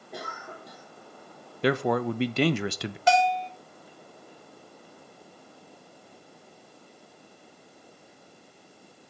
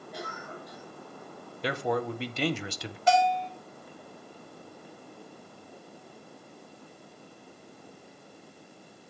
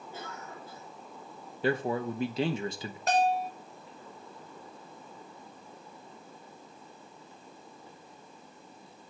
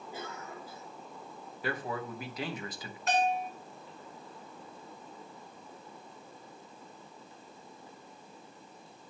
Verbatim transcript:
Therefore, it would be dangerous to